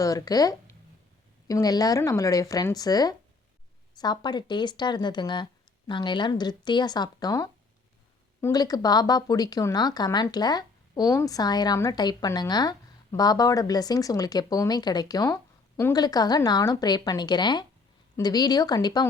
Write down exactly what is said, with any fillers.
இருக்குது. இவங்க எல்லோரும் நம்மளுடைய ஃப்ரெண்ட்ஸு. சாப்பாடு டேஸ்ட்டாக இருந்ததுங்க. நாங்கள் எல்லோரும் திருப்தியாக சாப்பிட்டோம். உங்களுக்கு பாபா பிடிக்கும்னா கமெண்ட்டில் ஓம் சாய்ராம்னு டைப் பண்ணுங்கள். பாபாவோட பிளெஸிங்ஸ் உங்களுக்கு எப்போவுமே கிடைக்கும். உங்களுக்காக நானும் ப்ரே பண்ணிக்கிறேன். இந்த வீடியோ கண்டிப்பாக